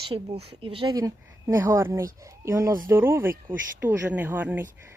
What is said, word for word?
був, і вже він негарний. І воно здоровий кущ, теж негарний.